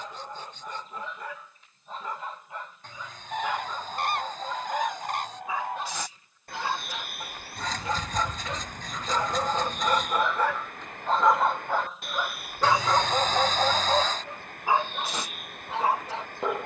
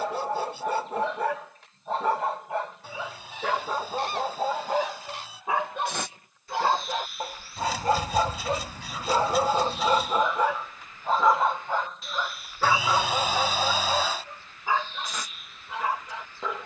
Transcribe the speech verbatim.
(no speech)